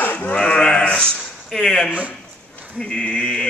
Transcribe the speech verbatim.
Rest in peace.